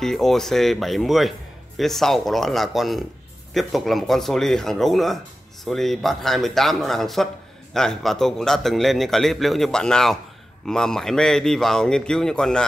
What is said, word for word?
O C bảy mươi. Phía sau của nó là con tiếp tục là một con Soli hàng gấu nữa, Soli Bass hai mươi tám, nó là hàng xuất. Đây, và tôi cũng đã từng lên những clip, nếu như bạn nào mà mải mê đi vào nghiên cứu những con